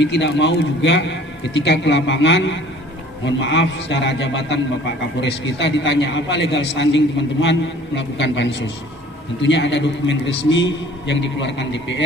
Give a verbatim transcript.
Tidak mau juga ketika ke lapangan, mohon maaf secara jabatan Bapak Kapolres kita ditanya apa legal standing teman-teman melakukan pansus. Tentunya ada dokumen resmi yang dikeluarkan D P R.